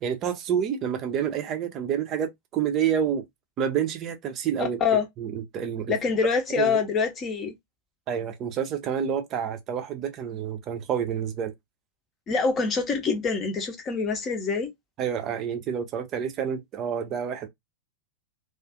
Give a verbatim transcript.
يعني طه دسوقي لما كان بيعمل اي حاجه كان بيعمل حاجات كوميديه وما بينش فيها التمثيل قوي، لكن اه الت- لكن دلوقتي اه المسلسل، دلوقتي ايوه المسلسل كمان اللي هو بتاع التوحد ده كان كان قوي بالنسبه لي. لا، وكان شاطر جدا. انت شفت كان بيمثل ازاي؟ ايوه، آه، يعني انت لو اتفرجت عليه فعلا اه ده واحد